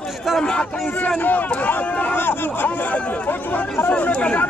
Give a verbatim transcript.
احترم حق الانسان.